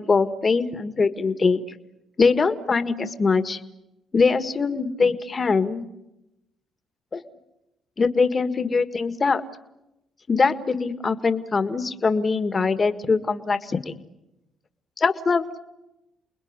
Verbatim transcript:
people face uncertainty, they don't panic as much. They assume they can, that they can figure things out. That belief often comes from being guided through complexity. Self love